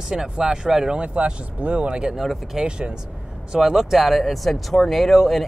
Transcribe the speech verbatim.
seen it flash red. It only flashes blue when I get notifications. So I looked at it and it said tornado in